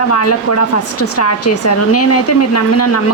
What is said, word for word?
వాళ్ళకు కూడా first start చేశారు. నేనైతే మీరు నమ్మిన నమ్మకం